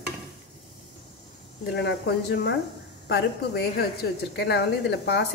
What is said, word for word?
இதில் நான் கொஞ்சமாக பருப்பு வேக வச்சு வச்சுருக்கேன். நான் வந்து இதில் பாசி